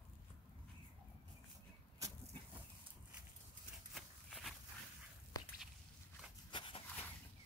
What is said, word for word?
(no speech)